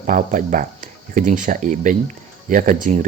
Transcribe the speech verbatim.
pau pa ba ka jing sha e ben ya ka jing